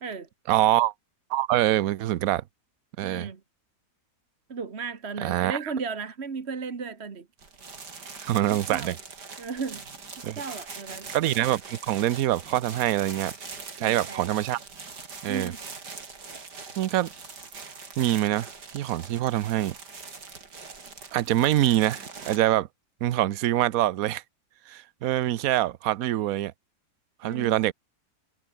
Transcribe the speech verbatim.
เอออ๋อเออเออมันกระสุนกระดาษเอออืมสนุกมากตอนนั้นแต่เล่นคอ่านเดียวนะไม่มีเพื่อนเล่นด้วยตอนเด็กโคตรเศร้า สงสารจัง เออโคตรเศร้าอ่ะตอนนั้นก็ดีนะแบบเป็นของเล่นที่แบบพ่อทำให้อะไรเงี้ยใช้แบบของธรรมชาติเอออืมนี่ก็มีไหมนะที่ของที่พ่อทำให้อาจจะไม่มีนะอาจจะแบบเป็นของที่ซื้อมาตลอดเลยเออมีแค่ฮอตวิวอะไรเงี้ยฮอตอืมวิวตอนเด็ก